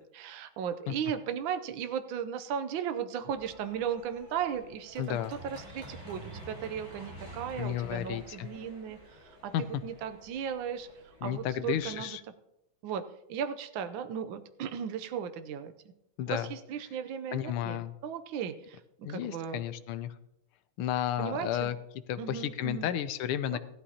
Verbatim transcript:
Вот. И, понимаете, и вот э, на самом деле вот заходишь, там миллион комментариев, и все там Да, кто-то раскритикует, у тебя тарелка не такая, у не тебя ногти говорите. длинные, а ты вот не так делаешь, а Не вот так столько надо дышишь. так. Вот. И я вот считаю, да, ну вот для чего вы это делаете? У вас Да, есть лишнее время энергии? понимаю. Ну окей, как Есть, бы, конечно, у них. На, понимаете? э, какие-то плохие Мгм, мгм. комментарии все время на